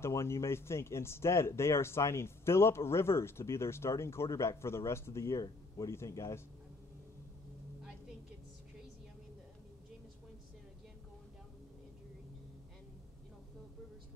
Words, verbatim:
the one you may think. Instead, they are signing Phillip Rivers to be their starting quarterback for the rest of the year. What do you think, guys? I think it's crazy. I mean, the, I mean, Jameis Winston again going down with an injury, and you know, Phillip Rivers